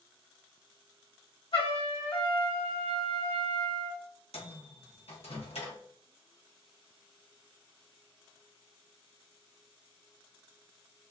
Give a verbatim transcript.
(no speech)